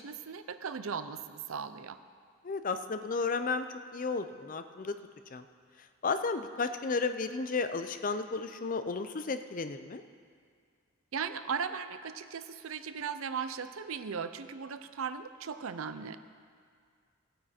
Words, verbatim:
geçmesini ve kalıcı olmasını sağlıyor. Evet, aslında bunu öğrenmem çok iyi oldu. Bunu aklımda tutacağım. Bazen birkaç gün ara verince alışkanlık oluşumu olumsuz etkilenir mi? Yani ara vermek açıkçası süreci biraz yavaşlatabiliyor. Çünkü burada tutarlılık çok önemli.